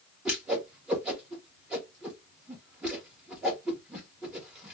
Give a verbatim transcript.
(no speech)